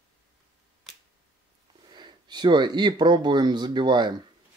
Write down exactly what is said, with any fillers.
Все, и пробуем, забиваем.